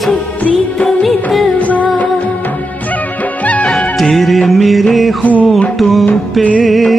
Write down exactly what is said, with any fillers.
तेरे मेरे होठों पे